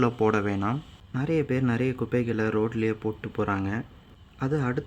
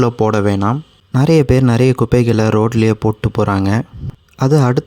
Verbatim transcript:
போட வேணாம். நிறைய பேர் நிறைய குப்பைகளை ரோட்லேயே போட்டு போகிறாங்க. அது அடுத்த